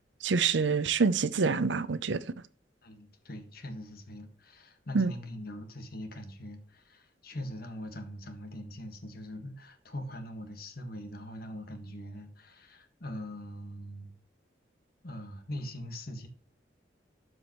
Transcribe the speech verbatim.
就是顺其自然吧，我觉得。嗯，对，确实是这样。那今嗯天跟你聊这些，也感觉确实让我长长了点见识，就是拓宽了我的思维，然后让我感觉，嗯呃，内心世界